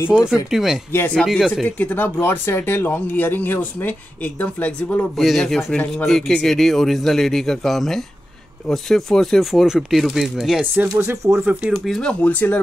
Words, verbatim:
Four fifty में yes आप देख सकते हैं कितना ब्रॉड सेट है, लॉन्ग इयरिंग है उसमें, एकदम फ्लेक्सिबल और बढ़िया। ये देखिए फ्रेंड्स, एक एक एडी ओरिजिनल एडी का काम है और सिर्फ और सिर्फ फोर फिफ्टी रुपीज में। यस सिर्फ और सिर्फ फोर फिफ्टी रुपीज में होलसेलर